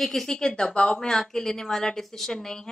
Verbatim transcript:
ये किसी के दबाव में आके लेने वाला डिसीजन नहीं है।